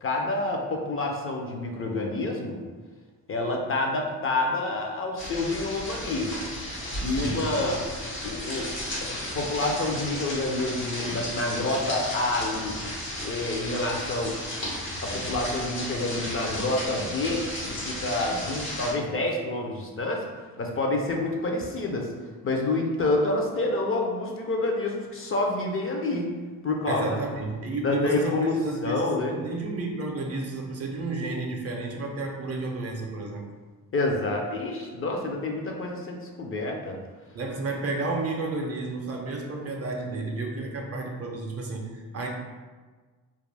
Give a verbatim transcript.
Cada população de micro-organismo, ela está adaptada ao seu micro-organismo. E uma, uma população de micro-organismos na grota A, é, em relação à população de micro-organismos na grota B, que fica vinte, talvez dez quilômetros de distância, elas podem ser muito parecidas. Mas, no entanto, elas terão alguns micro-organismos que só vivem ali, por causa da desevolução, né? Desde um micro-organismo, você precisa de um gene diferente para ter a cura de uma doença, por exemplo. Exato. Ixi, nossa, ainda tem muita coisa sendo descoberta. Né? Você vai pegar um micro-organismo, saber as propriedades dele, ver o que ele é capaz de produzir. Tipo assim, a